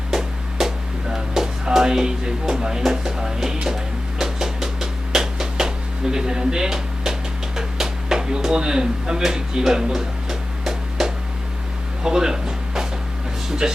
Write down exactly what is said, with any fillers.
그 다음에 사 에이 제곱 마이너스 사 에이 마이너스 칠 이렇게 되는데, 요거는 판별식 D가 영보다 작죠. 허근을 맞죠. 진짜